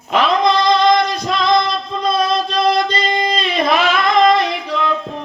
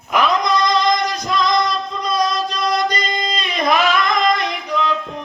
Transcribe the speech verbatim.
আমার স্বপ্ন যদি হয়